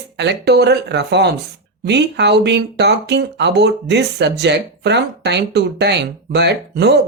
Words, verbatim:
electoral reforms. We have been talking about this subject from time to time, but no